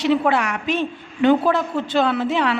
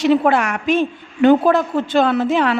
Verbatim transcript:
కూడా ఆపి నువ్వు కూడా కూర్చో అన్నది ఆనంద్.